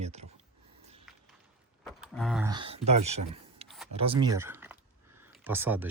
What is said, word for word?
метров. А, дальше. Размер посадочный.